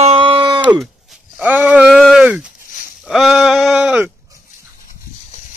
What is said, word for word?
Oh! Oh! Oh!